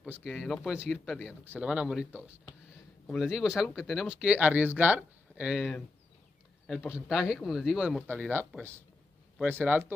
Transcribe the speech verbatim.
pues que no pueden seguir perdiendo, que se le van a morir todos. Como les digo, es algo que tenemos que arriesgar. Eh, el porcentaje, como les digo, de mortalidad, pues puede ser alto.